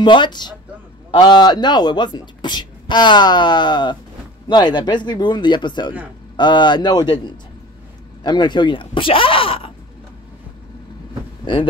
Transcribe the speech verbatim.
Much? Uh, no, it wasn't. Ah, uh, nice. I basically ruined the episode. No. Uh, no, it didn't. I'm gonna kill you now. Ah! And